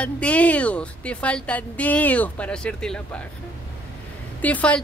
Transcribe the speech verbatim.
dedos, te faltan dedos para hacerte la paja. Te faltan